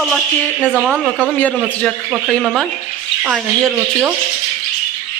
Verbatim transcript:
Allah ki ne zaman bakalım yarın atacak. Bakayım hemen. Aynen yarın atıyor.